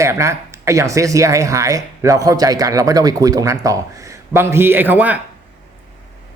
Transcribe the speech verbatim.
แอบนะไอ้อย่างเสียเสียหายหายเราเข้าใจกันเราไม่ต้องไปคุยตรงนั้นต่อบางทีไอ้คำว่า